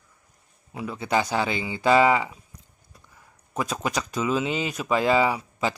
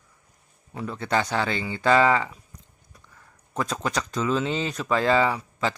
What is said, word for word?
Untuk kita saring, kita kucek-kucek dulu nih supaya bat